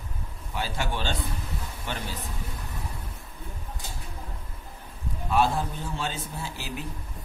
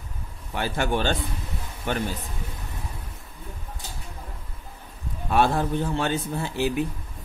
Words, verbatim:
Pythagoras प्रमेय से। आधार भुजा हमारी इसमें है ए बी,